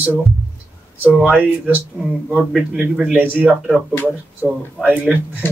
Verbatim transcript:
So, so I just um, got bit little bit lazy after October. So I left.